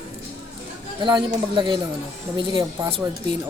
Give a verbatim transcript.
Kailangan nyo po maglagay ng ano, nabili kayong password, pin,